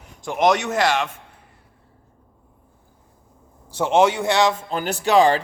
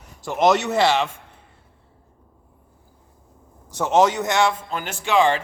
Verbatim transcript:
So all you have, so all you have on this guard